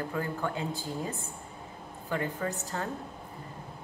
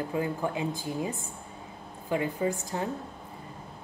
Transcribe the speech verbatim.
a program called Ingenious for the first time.